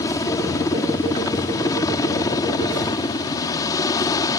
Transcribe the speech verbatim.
(no speech)